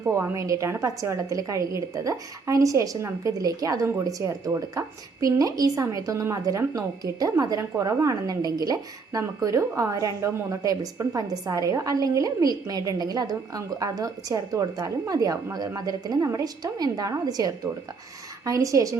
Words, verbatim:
പോകാൻ വേണ്ടിയിട്ടാണ് പച്ചവെള്ളത്തിൽ കഴുകിയെടുത്തത്. അതിന് ശേഷം നമുക്ക് ഇതിലേക്ക് അതും കൂടി ചേർത്ത് കൊടുക്കാം. പിന്നെ ഈ സമയത്തൊന്ന് മധുരം നോക്കിയിട്ട് മധുരം കുറവാണെന്നുണ്ടെങ്കിൽ നമുക്കൊരു രണ്ടോ മൂന്നോ ടേബിൾ സ്പൂൺ പഞ്ചസാരയോ അല്ലെങ്കിൽ മിൽക്ക് മെയ്ഡ് ഉണ്ടെങ്കിൽ അതും അത് ചേർത്ത് കൊടുത്താലും മതിയാവും. മധുരത്തിന് നമ്മുടെ ഇഷ്ടം എന്താണോ അത് ചേർത്ത് കൊടുക്കുക. അതിന് ശേഷം